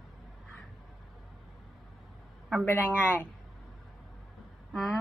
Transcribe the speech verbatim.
มันเป็นยังไงอืม